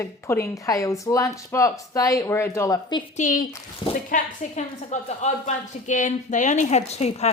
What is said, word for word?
put in Kale's lunchbox. They were a dollar fifty. The capsicums, I got the odd bunch again. They only had two packets.